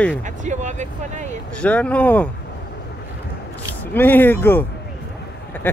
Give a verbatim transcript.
Ați eu avec fanaie. Já não. Amigo.